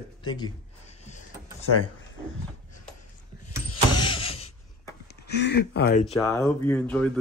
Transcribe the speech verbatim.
Thank you. Sorry. Alright, y'all. I hope you enjoyed the